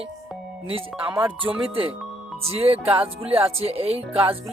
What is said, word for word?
নিজ আমার জমিতে যে গাছগুলি আছে এই গাছগুলি